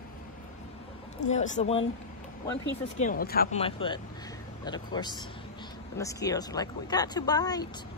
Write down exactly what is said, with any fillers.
You know, it's the one, one piece of skin on the top of my foot that, of course, the mosquitoes are like, we got to bite.